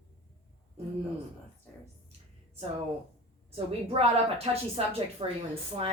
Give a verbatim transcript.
Mm. Ghostbusters. So, so we brought up a touchy subject for you in slang.